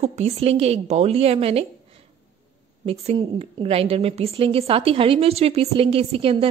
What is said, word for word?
को पीस लेंगे। एक बाउल लिया है मैंने, मिक्सिंग ग्राइंडर में पीस लेंगे। साथ ही हरी मिर्च भी पीस लेंगे इसी के अंदर।